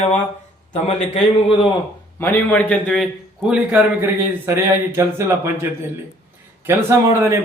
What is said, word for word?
ತಮ್ಮಲ್ಲಿ ಕೈ ಮುಗಿದು ಮನವಿ ಮಾಡ್ಕೊಂತೀವಿ. ಕೂಲಿ ಕಾರ್ಮಿಕರಿಗೆ ಸರಿಯಾಗಿ ಕೆಲಸ ಇಲ್ಲ, ಪಂಚಾಯತಿಯಲ್ಲಿ ಕೆಲಸ ಮಾಡದೇ